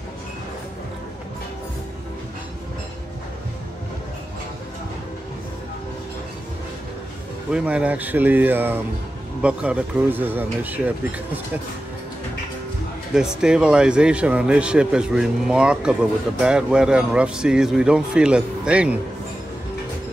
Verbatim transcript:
We might actually um, book other cruises on this ship because the stabilization on this ship is remarkable. With the bad weather and rough seas, we don't feel a thing.